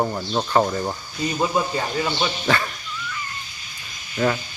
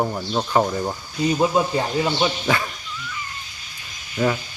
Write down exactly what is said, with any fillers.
ต้องเหมือนยกเข่าเลยปะมีบดบดเปียกหรือลังคดเนี่ย